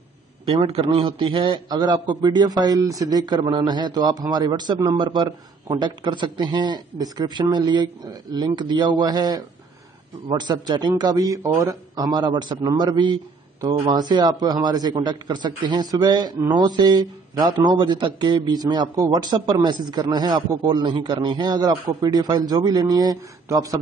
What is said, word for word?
Payment करनी होती है। अगर आपको पीडीएफ फाइल से देखकर बनाना है तो आप हमारे व्हाट्सएप नंबर पर कांटेक्ट कर सकते हैं। डिस्क्रिप्शन में लिंक दिया हुआ है व्हाट्सएप चैटिंग का भी और हमारा व्हाट्सएप नंबर भी, तो वहां से आप हमारे से कांटेक्ट कर सकते हैं। सुबह नौ से रात नौ बजे तक के बीच में आपको व्हाट्सएप पर मैसेज करना है, आपको कॉल नहीं करनी है। अगर आपको पीडीएफ फाइल जो भी लेनी है तो आप सब